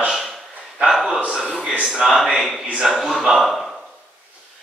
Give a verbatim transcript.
Tako sa druge strane i za kurban.